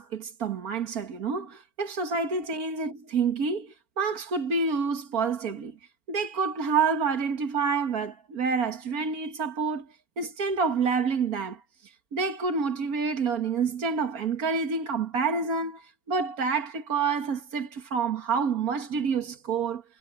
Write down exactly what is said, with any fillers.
It's the mindset, you know. If society changes its thinking, marks could be used positively. They could help identify where, where a student needs support instead of labeling them. They could motivate learning instead of encouraging comparison, but that requires a shift from how much did you score